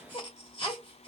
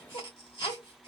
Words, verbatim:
(no speech)